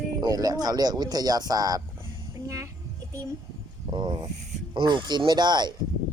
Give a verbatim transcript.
นี่แหละเขาเรียกวิทยาศาสตร์เป็นไงไอติมอืมอืมกินไม่ได้